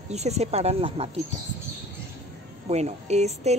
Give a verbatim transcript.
y se separan las matitas. Bueno, este